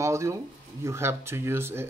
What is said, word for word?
module, you have to use a